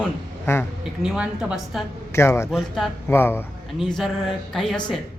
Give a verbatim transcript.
हा एक निवांत बसतात, क्या बात, बोलतात. वा वा. आणि जर काही असेल